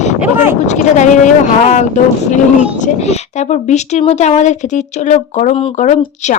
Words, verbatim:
এবার কুচকিটা দাঁড়িয়ে দাঁড়িয়ে হাওয়া একদম ফিরে নিচ্ছে। তারপর বৃষ্টির মধ্যে আমাদের খেতে ইচ্ছে হলো গরম গরম চা।